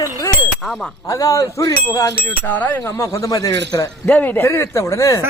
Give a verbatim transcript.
ஆமா, அதாவது சூரிய முகாந்திரி விட்டாரா எங்க அம்மா கொந்தமா தேவி இடத்துல தேவி தெரிவித்த உடனே